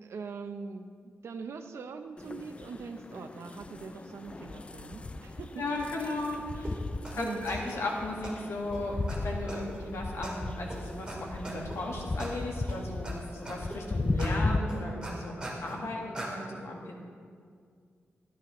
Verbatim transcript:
Ähm, dann hörst du irgend so ein Lied und denkst, oh, da hatte der doch seine Finger. Ja, genau. Also eigentlich auch Musik so, wenn du irgendwie was an, also sowas organisatorisches erlebst oder so, sowas Richtung Lernen oder so Arbeiten,